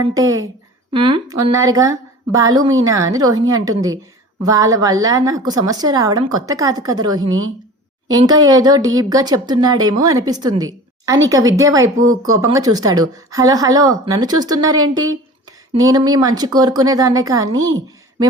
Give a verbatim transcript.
అంటే ఉన్నారుగా బాలు మీనా అని రోహిణి అంటుంది. వాళ్ళ వల్ల నాకు సమస్య రావడం కొత్త కాదు కదా రోహిణి, ఇంకా ఏదో డీప్గా చెప్తున్నాడేమో అనిపిస్తుంది అని ఇక విద్య వైపు కోపంగా చూస్తాడు. హలో హలో నన్ను చూస్తున్నారేంటి? నేను మీ మంచి కోరుకునేదాన్నే కానీ